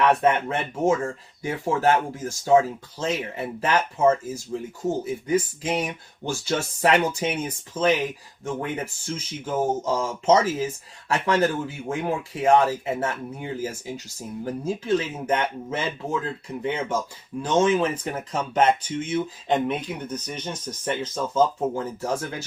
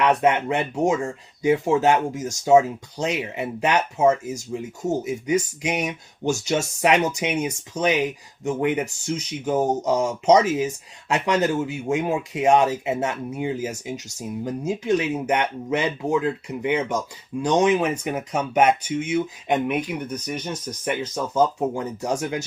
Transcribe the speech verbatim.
as that red border. Therefore, that will be the starting player. And that part is really cool. If this game was just simultaneous play the way that Sushi Go uh, Party is, I find that it would be way more chaotic and not nearly as interesting. Manipulating that red bordered conveyor belt, knowing when it's going to come back to you and making the decisions to set yourself up for when it does eventually